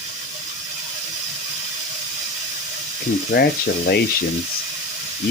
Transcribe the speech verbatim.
Congratulations.